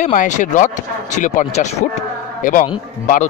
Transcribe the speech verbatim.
মাহেশের রথ ছিল পঞ্চাশ ফুট এবং বারো